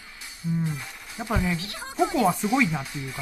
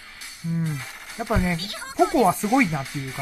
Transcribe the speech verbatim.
うん。やっぱね、ココはすごいなっていう感じ。